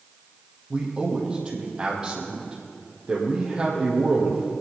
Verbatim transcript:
We owe it to be absolute that we have a world of